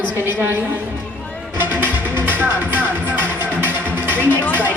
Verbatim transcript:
करने जा रही हूँ।